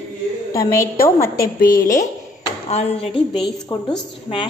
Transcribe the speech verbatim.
tomato ಮತ್ತು ಬೇಳೆ already ಬೇಯಿಸ್ಕೊಂಡು ಸ್ಮ್ಯಾಶ್